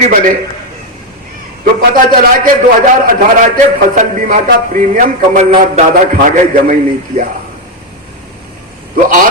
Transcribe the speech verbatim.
बने तो पता चला कि दो हज़ार अठारह के फसल बीमा का प्रीमियम कमलनाथ दादा खा गए, जमा ही नहीं किया। तो आप